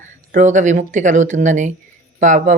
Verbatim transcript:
రోగ విముక్తి కలుగుతుందని బాబా